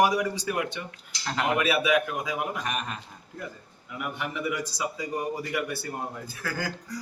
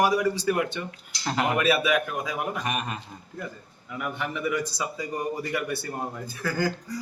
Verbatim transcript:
আমাদের বাড়ি বুঝতে পারছো, আমার বাড়ি আদা একটা কথাই ভালো না। হ্যাঁ হ্যাঁ হ্যাঁ ঠিক আছে, কারণ ভাগনাদের হচ্ছে সব থেকে অধিকার বেশি মামার বাড়িতে।